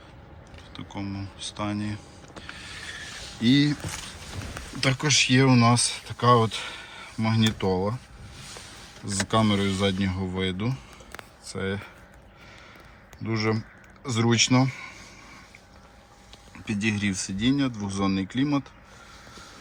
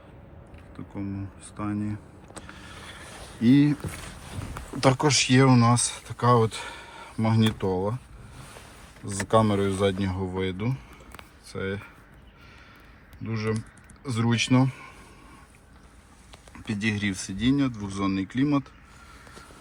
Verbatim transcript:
в такому стані. І також є у нас така от магнітола з камерою заднього виду. Це дуже зручно. Підігрів сидіння, двохзонний клімат.